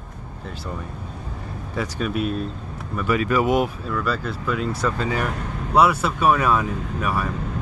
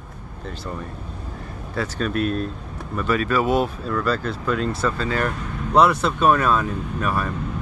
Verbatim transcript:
There's Tony. That's gonna be my buddy Bill Wolf, and Rebecca's putting stuff in there. A lot of stuff going on in Melheim.